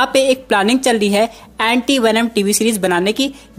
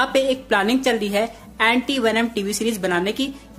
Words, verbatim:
यहाँ पे एक प्लानिंग चल रही है एंटी वेनम टीवी सीरीज बनाने की,